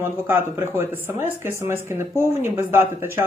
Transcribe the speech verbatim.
адвокату приходять смски, смски неповні, без дати та часу